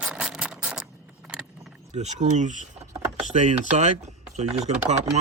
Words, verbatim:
The screws stay inside, so you're just going to pop them out.